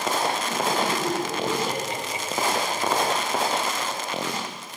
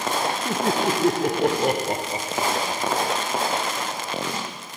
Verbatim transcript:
(no speech)